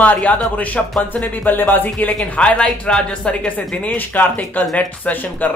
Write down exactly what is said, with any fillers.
कुमार यादव, ऋषभ पंत ने भी बल्लेबाजी की, लेकिन हाईलाइट रहा जिस तरीके से दिनेश कार्तिक कल नेट सेशन कर